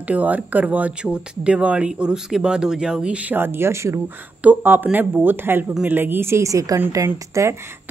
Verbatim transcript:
त्यौहार करवा चौथ, दिवाली और उसके बाद हो जाओगी शादियाँ शुरू, तो आपने बहुत हेल्प मिलेगी इसे इसे कंटेंट तय।